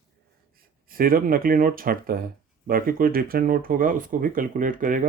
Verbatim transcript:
सिर्फ नकली नोट छांटता है, बाकी कोई डिफरेंट नोट होगा उसको भी कैलकुलेट करेगा।